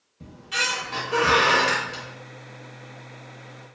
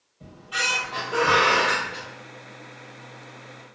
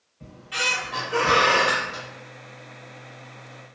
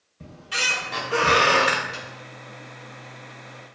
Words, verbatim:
(no speech)